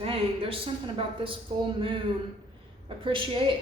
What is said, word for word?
Dang, there's something about this full moon. Appreciate